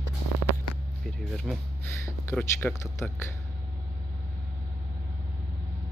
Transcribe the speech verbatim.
переверну. Короче, как-то так.